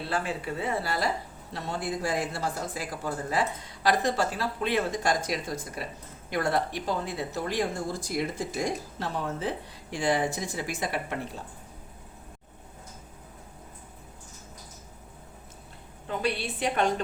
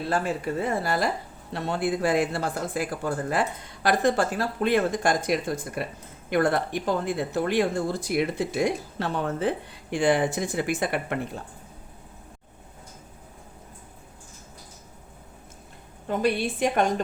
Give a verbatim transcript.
எல்லாமே இருக்குது. அதனால் நம்ம வந்து இதுக்கு வேறு எந்த மசாலா சேர்க்க போகிறதில்ல. அடுத்தது பார்த்திங்கன்னா புளியை வந்து கரைச்சி எடுத்து வச்சுருக்கிறேன். இவ்வளோதான். இப்போ வந்து இந்த தொலியை வந்து உரித்து எடுத்துட்டு நம்ம வந்து இதை சின்ன சின்ன பீஸாக கட் பண்ணிக்கலாம். ரொம்ப ஈஸியாக கலந்து